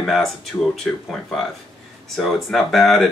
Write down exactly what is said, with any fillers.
mass of two oh two point five. So it's not bad. It